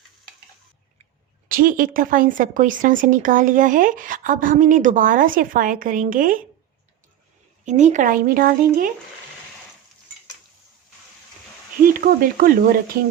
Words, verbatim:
जी एक दफ़ा इन सबको इस तरह से निकाल लिया है। अब हम इन्हें दोबारा से फ्राई करेंगे। इन्हें कढ़ाई में डाल देंगे। हीट को बिल्कुल लो रखेंगे।